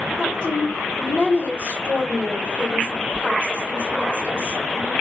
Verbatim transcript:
Captain many extraordinary things have passed since last I saw you.